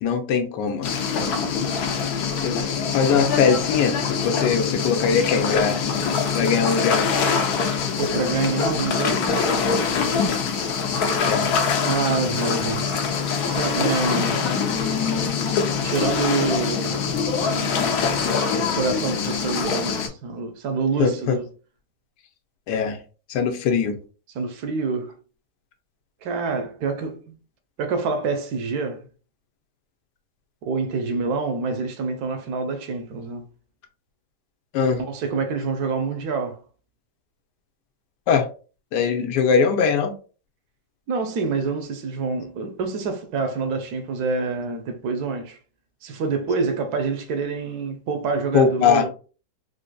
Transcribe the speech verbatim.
Não tem como. Fazer uma fezinha, você, você colocaria quem pra, pra ganhar um lugar? Pra ganhar? Ah, não. Sendo lúcido. É, sendo frio. Sendo frio. Cara, pior que eu, pior que eu falo P S G ou Inter de Milão, mas eles também estão na final da Champions, né? Eu Ah. não sei como é que eles vão jogar o Mundial. Ah, daí jogariam bem, não? Não, sim, mas eu não sei se eles vão. Eu não sei se a, a final da Champions é depois ou antes. Se for depois, é capaz de eles quererem poupar Poupar. jogador.